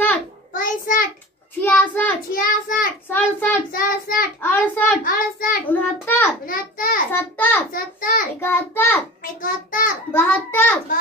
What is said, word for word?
पैंसठ, छियासठ, छियासठ, सड़सठ, सड़सठ, अड़सठ, अड़सठ, उनहत्तर, उनहत्तर, सत्तर, सत्तर, इकहत्तर, इकहत्तर, बहत्तर।